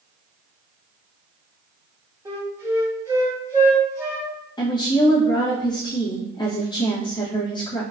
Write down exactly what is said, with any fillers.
And when Sheila brought up his tea, as if chance had heard his cry.